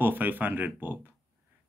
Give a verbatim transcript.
for five hundred pop.